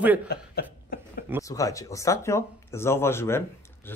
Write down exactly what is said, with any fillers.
No, słuchajcie, ostatnio zauważyłem,